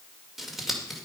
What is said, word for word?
(no speech)